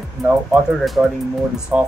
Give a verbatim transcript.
Now auto recording mode is off.